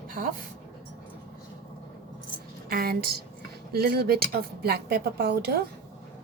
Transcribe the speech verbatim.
half, and a little bit of black pepper powder,